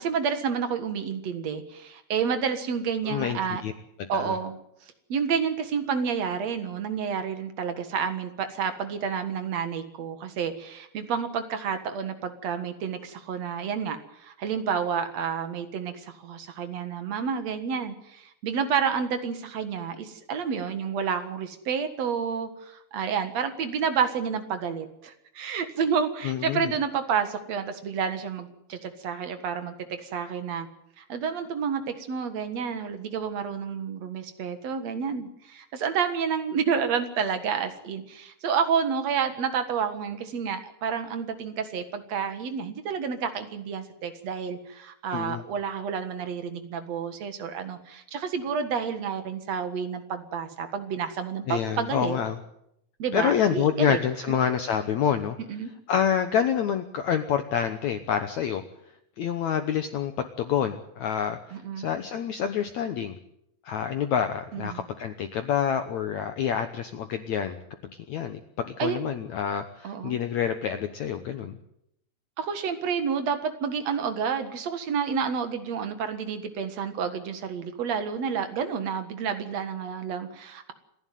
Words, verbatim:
Kasi madalas naman ako'y umiintindi. Eh, madalas yung Hmm, ganiyang, ah maintindihan pala. oo. Yung ganiyan kasing pangyayari 'no, nangyayari rin talaga sa amin pa sa pagitan namin ng nanay ko. Kasi may mga pagkakataon na pagka may tinext ako na 'yan nga, halimbawa, ah, may tinext ako sa kanya na, "Mama ganiyan." Biglang parang ang dating sa kanya is alam mo 'yun, yung wala akong respeto, ayan, parang pi binabasa niya ng pagalit. So, siyempre Mm. dun na papasok 'yun ta's bigla na siyang magcha-chat sa'kin or parang magte-text sa'kin na, "Ano ba naman 'tong mga text mo ganiyan, wala 'di ka ba marunong rumespeto?" ganiyan. Ta's ang dami niya ng nirarant talaga as in. So ako 'no, kaya natatawa ako ngayon kasi nga parang ang dating kasi pagka 'yun nga, hindi talaga nagkakaintindihan sa text dahil, ah, Mm. wala wala naman naririnig na boses or ano. Tsaka siguro dahil nga rin sa way ng pagbasa, 'pag binasa mo ng pa Ayan, oo pagalit, nga. 'di Pero ba, 'yan, 'di bukod nga galit. diyan sa mga Mm. nasabi mo 'no, Mm. ah, gaano naman kaimportante para sa'yo yung, ah, bilis ng pagtugon, ah, Mm. sa isang misunderstanding? Ah, ano ba, Hmm. nakakapag-antay ka ba or, ah, i-a-address mo agad 'yan kapag 'yan, 'pag ikaw Ay naman, ah, oo. hindi nagre-reply agad sa'yo, gano'n? Ako siyempre 'no, dapat maging ano agad, gusto ko sina inaano agad yung ano, parang dinidepensahan ko agad yung sarili ko lalo na la gano'n na bigla-bigla na nga lang